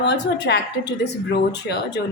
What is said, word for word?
I'm also attracted to this brooch here जो